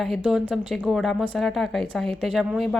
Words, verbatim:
आहे. दोन चमचे गोडा मसाला टाकायचा आहे. त्याच्यामुळे